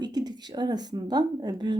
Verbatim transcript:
iki dikiş arasından